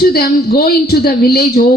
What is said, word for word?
to them, go into the village, O